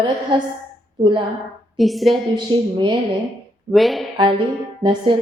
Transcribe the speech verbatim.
परत हस तुला तिसऱ्या दिवशी मिळेल, वेळ आली नसेल